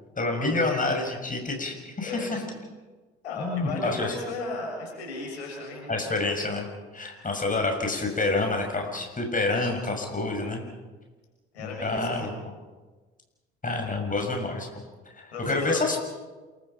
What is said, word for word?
Tava milionário de ticket. Não, o que vale Acho, mais é a experiência, eu acho a também. experiência, né? Nossa, eu adorava aqueles fliperama, né? Aquelas fliperama, aquelas coisas, né? Era bem isso Ah, mesmo. caramba, boas memórias, pô. Pra Eu você quero ver ver, essas.